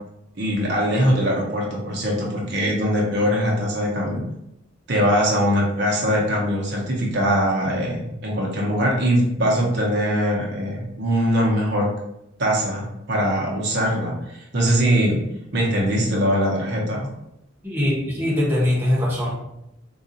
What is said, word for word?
y a- lejos del aeropuerto, por cierto, porque es donde peor es la tasa de cambio. Te vas a una casa de cambio certificada eh, en cualquier lugar y vas a obtener eh, una mejor tasa para usarla. No sé si me entendiste lo de la tarjeta. Y sí, te entendí, tienes razón.